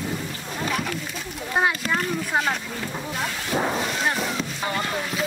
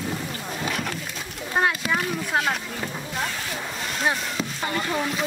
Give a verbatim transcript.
عشان نوصل